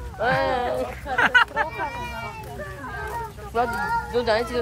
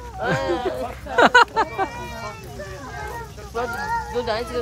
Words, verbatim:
不来就。